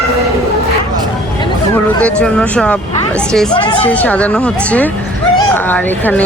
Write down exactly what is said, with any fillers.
হলুদের জন্য সব স্টেজ স্টেজ সাজানো হচ্ছে আর এখানে